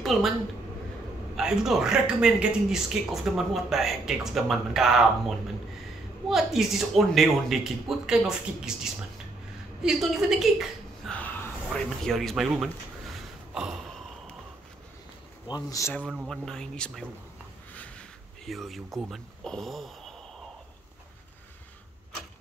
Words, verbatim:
people, man. I do not recommend getting this cake of the month. What the heck, cake of the month, man? Come on, man. What is this onde onde cake? What kind of cake is this, man? It's not even a cake. Alright, man, here is my room, man. Oh, one seven one nine is my room. Here you go, man. Oh,